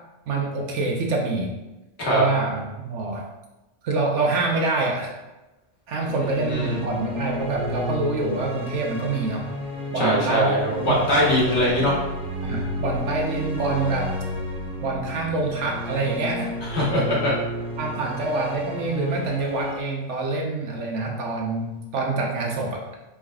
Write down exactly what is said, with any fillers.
มันโอเคที่จะมีเพราะว่าคือเราเราห้ามไม่ได้อะห้ามคนไปเล่นบ่อนไม่ได้เพราะแบบเราก็รู้อยู่ว่ากรุงเทพมันก็มีเนาะใช่ใช่บ่อนใต้ดินอะไรนี่เนาะบ่อนใต้ดินบ่อนแบบบ่อนข้างโรงพักอะไรอย่างเงี้ยตามต่างจังหวัดอะไรก็มีหรือแม้แต่ในวัดเองตอนเล่นอะไรนะตอนตอนจัดงานศพอะ